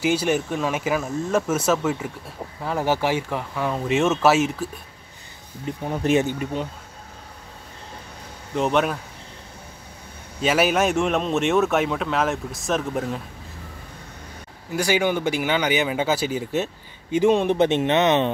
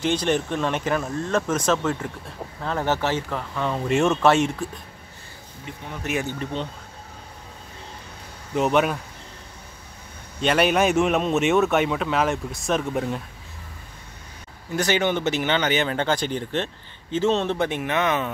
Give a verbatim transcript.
ஸ்டேஜில் இருக்குதுன்னு நினைக்கிறேன். நல்லா பெருசாக போயிட்டுருக்கு. மேலே எதாவது காய் இருக்கா? ஆ, ஒரே ஒரு காய் இருக்குது. இப்படி போனால் தெரியாது, இப்படி போவோம். இதோ பாருங்கள், இலையெல்லாம் எதுவும் இல்லாமல் ஒரே ஒரு காய் மட்டும் மேலே பெருசாக இருக்குது பாருங்கள். இந்த சைடும் வந்து பார்த்திங்கன்னா நிறையா வெண்டைக்காய் செடி இருக்குது. இதுவும் வந்து பார்த்திங்கன்னா